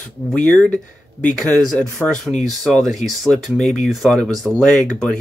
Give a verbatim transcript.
weird, because at first when you saw that he slipped, maybe you thought it was the leg, but he